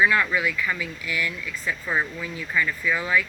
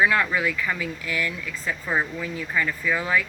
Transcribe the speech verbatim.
You're not really coming in except for when you kind of feel like